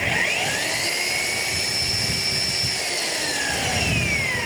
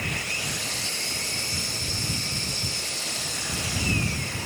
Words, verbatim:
(no speech)